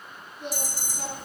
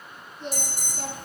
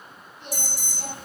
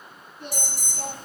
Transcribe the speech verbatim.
(no speech)